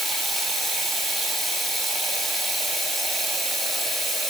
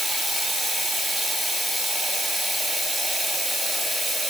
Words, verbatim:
(no speech)